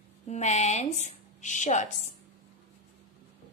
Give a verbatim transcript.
men's shirts.